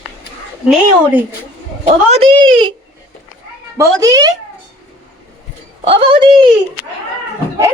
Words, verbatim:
নেই ওরে। ও বৌদি, বৌদি, ও বৌদি।